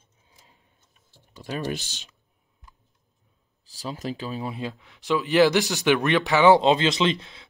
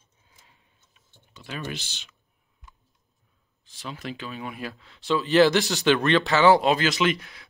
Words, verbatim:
But there is something going on here. So yeah, this is the rear panel. Obviously,